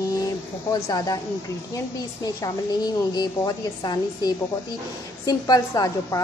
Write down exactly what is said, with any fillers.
बहुत ज़्यादा इंग्रेडिएंट भी इसमें शामिल नहीं होंगे। बहुत ही आसानी से, बहुत ही सिंपल सा जो